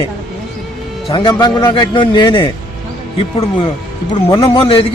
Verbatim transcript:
సంగం బంగులో కట్టిన నేనే. ఇప్పుడు ఇప్పుడు మొన్న మొన్న ఎదిగి